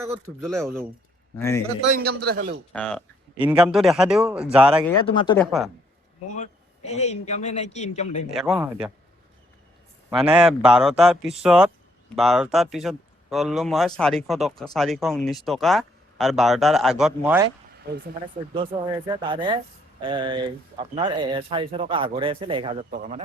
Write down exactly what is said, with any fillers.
ইনকামটো দেখা দিও যাৰ আগে তোমাৰটো দেখা এই ইনকামে নাই কি ইনকাম নাই এখন হয় দিয়া মানে বাৰটাৰ পিছত বাৰটাৰ পিছত করলো মই চাৰিশ টকা চাৰিশ ঊনৈশ টকা আর বারোটার আগত মই মানে চৈধ্যশ হয়েছে তারে আপনার চারিশ টাকা আগরে আছিল এক হাজার টাকা মানে